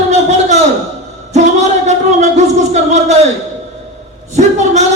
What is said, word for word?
में बढ़ गए, जो हमारे गटरों में घुस घुस कर मर गए, सिर पर